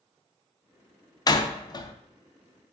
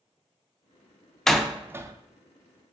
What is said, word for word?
(no speech)